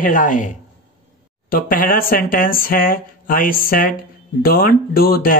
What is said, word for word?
हिलाए। तो पहला सेंटेंस है I said don't do that.